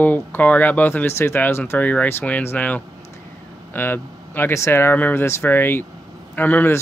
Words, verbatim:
car. I got both of his two thousand three race wins now. Uh, like I said, I remember this very, I remember this